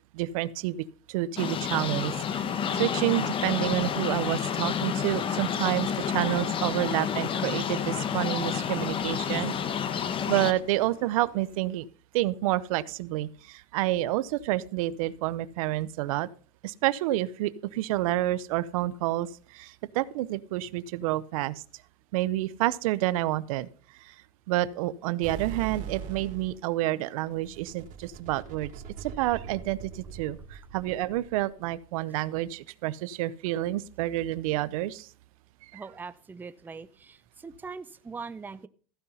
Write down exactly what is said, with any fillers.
different T V to T V channels, switching depending on who I was talking to. Sometimes the channels overlapped and created this funny miscommunication, but they also helped me thinking think more flexibly. I also translated for my parents a lot, especially offi- official letters or phone calls. It definitely pushed me to grow fast, maybe faster than I wanted. But o- on the other hand, it made me aware that language isn't just about words, it's about identity too. Have you ever felt like one language expresses your feelings better than the others? Oh, absolutely. Sometimes one language